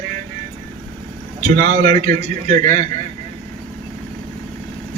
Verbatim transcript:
चुनाव लड़के जीत के गए हैं,